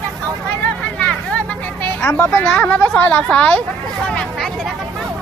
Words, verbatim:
เอาไปเริ่มพันหลักเลยมันให้เตะอ่ะบ่เป็นยังมันไปซอยหลักสาย